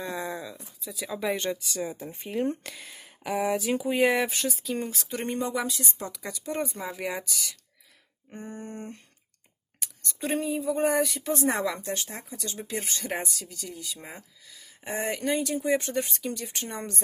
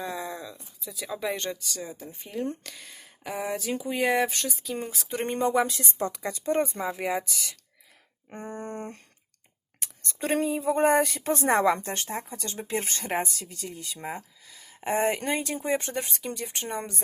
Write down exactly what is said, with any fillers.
chcecie obejrzeć ten film. Dziękuję wszystkim, z którymi mogłam się spotkać, porozmawiać, z którymi w ogóle się poznałam też, tak? Chociażby pierwszy raz się widzieliśmy. No i dziękuję przede wszystkim dziewczynom za